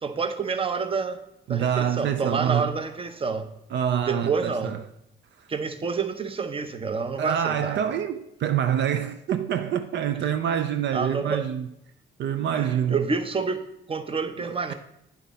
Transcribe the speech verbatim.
Só pode comer na hora da, da, da refeição, refeição, tomar na hora da refeição. Ah, Depois tá não. Certo. Porque minha esposa é nutricionista, cara, ela não vai aceitar. Ah, então, mas, né? Então imagina aí, eu imagino. Eu imagino. Eu vivo sob controle permanente.